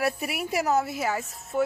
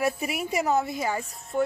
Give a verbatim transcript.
Era trinta e nove reais. Foi